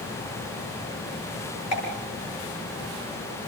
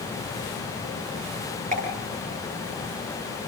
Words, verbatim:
(no speech)